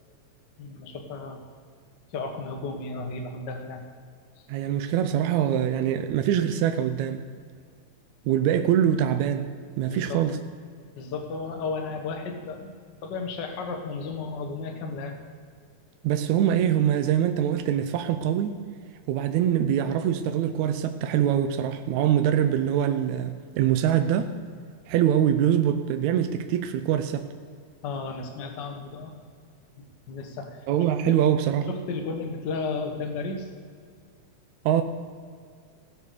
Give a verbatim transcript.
بشوفها في عقم هجومي رهيب عندها يعني. هي المشكلة بصراحة يعني مفيش غير ساكا قدام، والباقي كله تعبان، مفيش بالظبط خالص. بالظبط، هو هو لاعب واحد طبيعي مش هيحرك منظومة هجومية كاملة يعني. بس هما ايه، هما زي ما انت ما قلت ان دفاعهم قوي، وبعدين بيعرفوا يستغلوا الكور الثابتة حلوة قوي بصراحة. معاهم مدرب اللي هو ال- المساعد ده حلو قوي، بيظبط بيعمل تكتيك في الكور الثابتة. اه انا سمعت عنه ده لسه. هو شفت حلو قوي بصراحة. شفت الجول اللي اتلغى قدام باريس؟ اه